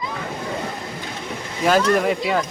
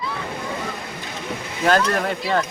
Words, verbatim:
পেঁয়াজ দিলাম, এই পেঁয়াজ